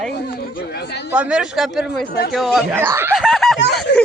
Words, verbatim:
Pamiršk, ką pirmai sakiau.